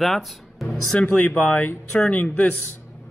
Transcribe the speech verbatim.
that simply by turning this